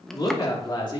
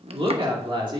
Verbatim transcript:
Look out, lads.